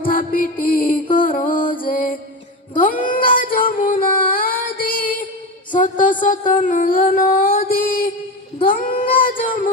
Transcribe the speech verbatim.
PT করো যে গঙ্গা যমুনা আদি শত শত নদী গঙ্গা যমুনা